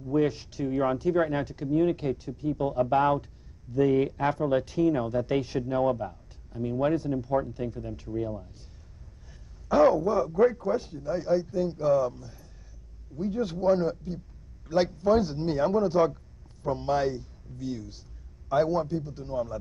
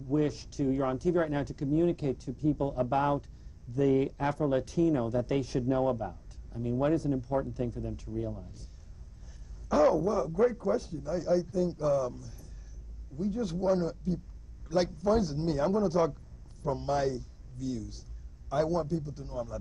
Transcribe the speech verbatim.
wish to, you're on T V right now, to communicate to people about the Afro-Latino that they should know about? I mean, what is an important thing for them to realize? Oh, well, great question. I, I think um, we just want to be, like, for instance, me, I'm going to talk from my views. I want people to know I'm Latino.